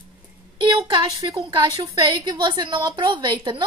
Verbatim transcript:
E o cacho fica um cacho feio que você não aproveita. Não